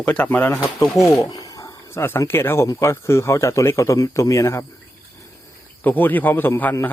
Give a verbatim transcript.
ก็จับมาแล้วนะครับตัวผู้สังเกตครับผมก็คือเขาจะตัวเล็กกว่าตัวตัวเมียนะครับตัวผู้ที่พร้อมผสมพันธุ์นะครับ